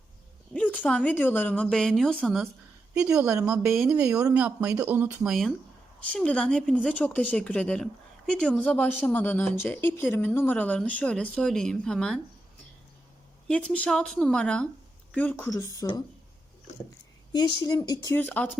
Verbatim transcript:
Lütfen videolarımı beğeniyorsanız videolarıma beğeni ve yorum yapmayı da unutmayın. Şimdiden hepinize çok teşekkür ederim. Videomuza başlamadan önce iplerimin numaralarını şöyle söyleyeyim hemen. yetmiş altı numara gül kurusu, yeşilim iki yüz altmış